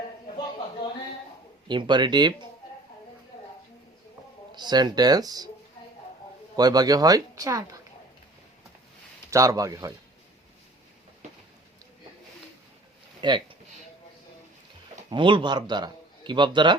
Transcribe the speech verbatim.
Imperative sentence কয় ভাগে হয়? চার ভাগে। চার ভাগে হয়। এক, মূল ভার্ব দ্বারা। কি ভার্ব দ্বারা?